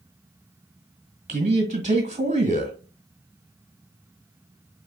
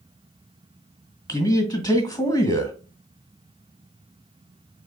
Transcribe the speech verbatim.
Kinne je it te teek foar je?